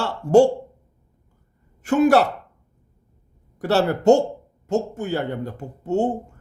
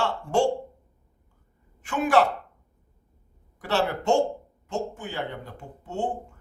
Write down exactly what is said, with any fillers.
목, 흉곽, 그 다음에 복, 복부 이야기합니다. 복부.